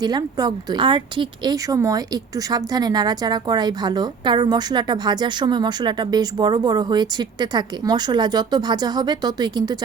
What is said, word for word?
দিলাম টক দই। আর ঠিক এই সময় একটু সাবধানে নাড়াচাড়া করাই ভালো, কারণ মশলাটা ভাজার সময় মশলাটা বেশ বড় বড় হয়ে ছিটতে থাকে। মশলা যত ভাজা হবে ততই কিন্তু